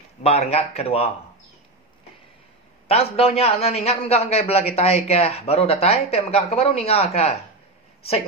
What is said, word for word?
barengat kedua. Tak sebenarnya anak ingat enggak enggak belah kita ke baru datai pe enggak ke baru ninga ka. Sek